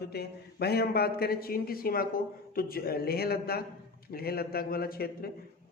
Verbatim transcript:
होते हैं। भाई हम बात करें चीन की सीमा को तो लेह लद्दाख लेह लद्दाख वाला क्षेत्र